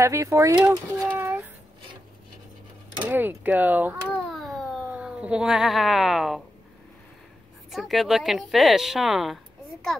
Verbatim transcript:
Heavy for you? Yes. There you go. Oh. Wow. That's a good looking fish, huh? Is it got